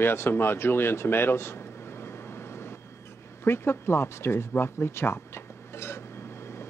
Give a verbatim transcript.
We have some uh, julienne tomatoes. Pre-cooked lobster is roughly chopped.